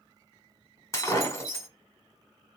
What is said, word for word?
(no speech)